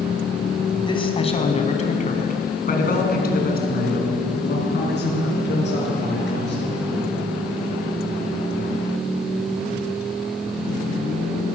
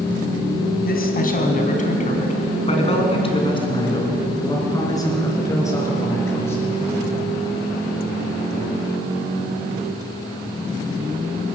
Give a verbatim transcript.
This I shall endeavour to interpret, by developing to the best of my ability the Lacanianism of the philosophical naturalist.